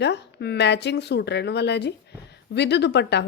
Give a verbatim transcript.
ਦਾ matching suit ਰਹਿਣ ਵਾਲਾ ਹੈ ਜੀ ਵਿਦ ਦੁਪੱਟਾ